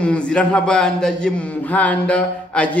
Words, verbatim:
mu nzira nk'abandi, ajye mu muhanda, ajye